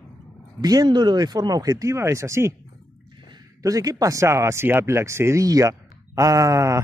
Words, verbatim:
Viéndolo de forma objetiva es así. Entonces, ¿qué pasaba si Apple accedía a